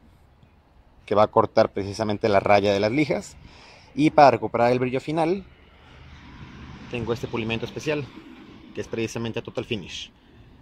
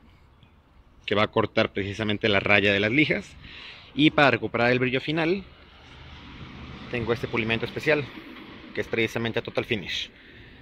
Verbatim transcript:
que va a cortar precisamente la raya de las lijas. Y para recuperar el brillo final tengo este pulimento especial, que es precisamente Total Finish.